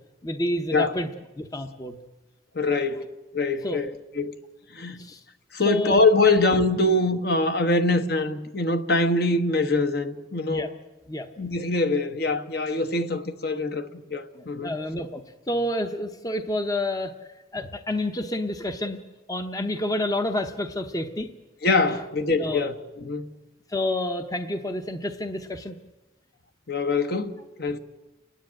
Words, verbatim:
with these Yeah. rapid transport. Right, right, right, So, right. So it all so boils down to uh, awareness and you know timely measures and you know yeah, yeah. basically aware. Yeah, yeah. You were saying something, so I'll interrupt you. Yeah. hmm No, no problem. So, uh, so it was a, a, an interesting discussion on, and we covered a lot of aspects of safety. Yeah, we did. Yeah. So, hmm so thank you for this interesting discussion. You are welcome. Thanks.